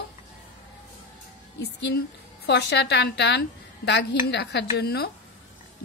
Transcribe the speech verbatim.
skin ফর্সা টান টান দাগহীন রাখার জন্য